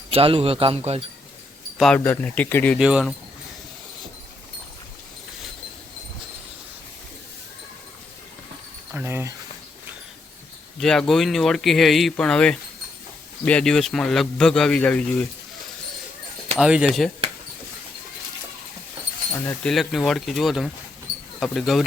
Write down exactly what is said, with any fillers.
ચાલુ છે કામકાજ, પાવડર ને ટીકડીઓ દેવાનું. અને જે આ ગોવિંદની ઓળખી છે એ પણ હવે બે દિવસમાં લગભગ આવી જવી જોઈએ, આવી જશે. અને તિલકની ઓળખી જુઓ તમે, આપણી ગૌરી